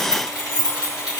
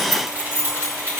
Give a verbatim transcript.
(no speech)